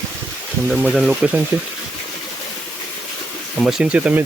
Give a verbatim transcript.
સુંદર મજાનું લોકેશન છે. આ મશીન છે તમે